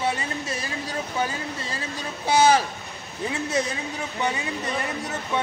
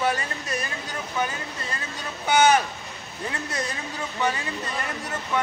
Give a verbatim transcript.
ఎనిమిది ఎనిమిది రూపాయలు ఎనిమిది ఎనిమిది రూపాయలు ఎనిమిది ఎనిమిది రూపాయలు ఎనిమిది ఎనిమిది రూపాయలు